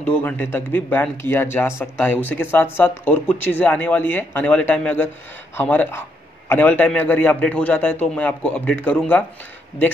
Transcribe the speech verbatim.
दो घंटे तक भी बैन किया जा सकता है। उसी के साथ साथ और कुछ चीज़ें आने वाली है, आने वाले टाइम में अगर हमारे आने वाले टाइम में अगर ये अपडेट हो जाता है तो मैं आपको अपडेट करूँगा। देख